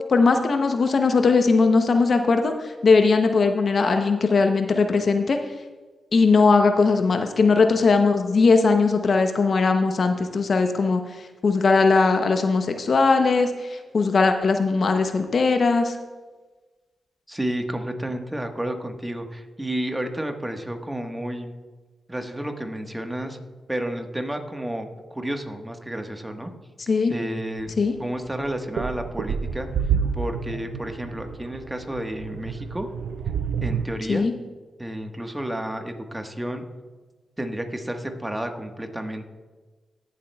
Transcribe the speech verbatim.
por más que no nos gusta, nosotros decimos no estamos de acuerdo, deberían de poder poner a alguien que realmente represente y no haga cosas malas, que no retrocedamos diez años otra vez como éramos antes, tú sabes, como juzgar a, la- a los homosexuales, juzgar a las madres solteras. Sí, completamente de acuerdo contigo. Y ahorita me pareció como muy gracioso lo que mencionas, pero en el tema como curioso, más que gracioso, ¿no? Sí, De cómo sí, está relacionada la política, porque, por ejemplo, aquí en el caso de México, en teoría, sí, eh, incluso la educación tendría que estar separada completamente.